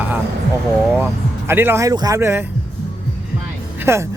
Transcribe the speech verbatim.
อ่าโอ้โหอันนี้เราให้ลูกค้าด้วยไหมไม่